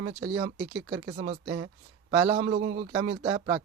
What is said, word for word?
में चलिए हम एक एक करके समझते हैं। पहला हम लोगों को क्या मिलता है,